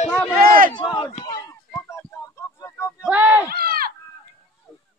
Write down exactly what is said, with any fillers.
Vamos!